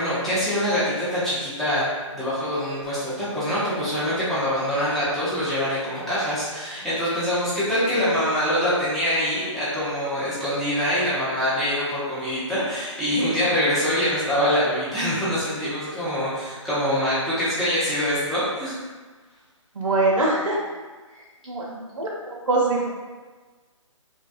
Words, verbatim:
Bueno, ¿qué hacía una gatita tan chiquita debajo de un puesto de tacos, no? Que pues usualmente cuando abandonan gatos los llevan en como cajas. Entonces pensamos, ¿qué tal que la mamá lo la tenía ahí ah, como escondida y la mamá le dio por comidita y un día regresó y ya no estaba la bebita? No nos sentimos como, como mal. ¿Tú crees que haya sido esto? Bueno, bueno, bueno, poco sí.